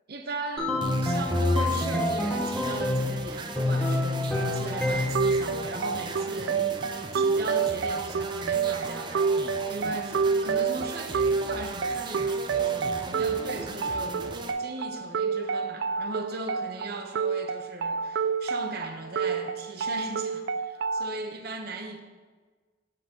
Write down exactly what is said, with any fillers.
一般印象中会设计很紧张的节点，不管是学期的短期长的，然后每次提交的节点都要出来呀，然后因为可能从设计这个开始是比较对，所以说精益求精之分嘛，然后最后肯定要稍微就是上赶着再提升一下，所以一般难以